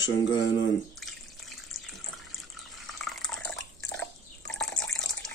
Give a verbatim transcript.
Going on.